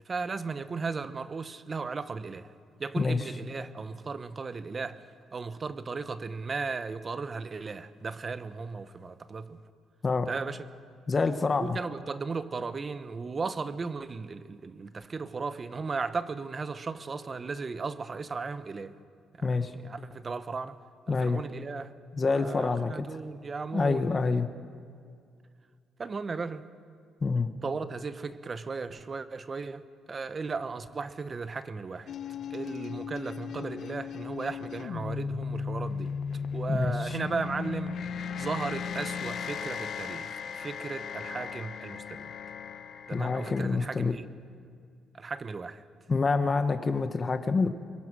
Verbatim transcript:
فلازم أن يكون هذا المرؤوس له علاقة بالإله، يكون ابن ماشي. الإله أو مختار من قبل الإله أو مختار بطريقة ما يقررها الإله، ده في خيالهم هم وفي معتقداتهم. ده يا اه باشا زي الفراعنة. وكانوا بيقدموا له القرابين، ووصل بهم ال- ال- ال- التفكير الخرافي ان هم يعتقدوا ان هذا الشخص اصلا الذي اصبح رئيس عليهم اله. ماشي. يعني عارف انت بقى الفراعنه، الفرعون ايوه الاله زي الفراعنة كده. واخناتون يعمون. ايوه ايوه. فالمهم يا باشا، مم. طورت هذه الفكره شويه شويه شويه آه، الى ان اصبحت فكره الحاكم الواحد المكلف من قبل الاله ان هو يحمي جميع مواردهم والحوارات دي. ماشي. وهنا بقى يا معلم ظهرت اسوأ فكره في التاريخ، فكره الحاكم المستبد. تمام، او الحاكم فكره الحاكم المستبد. ايه؟ الحاكم الواحد. ما معنى كلمة الحاكم